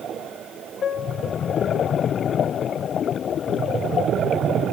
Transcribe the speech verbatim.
(no speech)